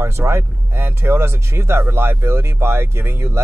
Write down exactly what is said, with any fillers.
right? And Toyota's achieved that reliability by giving you less